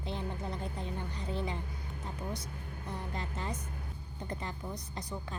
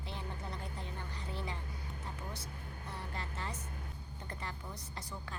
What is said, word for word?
Ayan, maglalagay tayo ng harina. Tapos, uh, gatas. Pagkatapos, asukal.